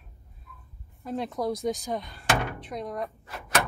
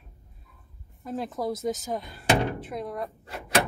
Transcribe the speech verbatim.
I'm going to close this uh, trailer up.